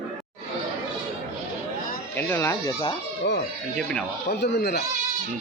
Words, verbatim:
ఎంతనా జత అని చెప్పినావా? పంతొమ్మిదిన్నర.